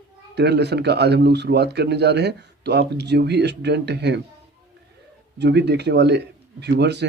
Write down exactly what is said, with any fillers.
तेरह लेसन का आज हम लोग शुरुआत करने जा रहे हैं। तो आप जो भी स्टूडेंट हैं, जो भी देखने वाले व्यूवर्स हैं,